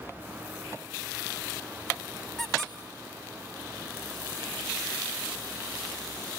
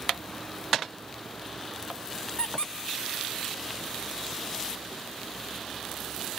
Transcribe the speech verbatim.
(no speech)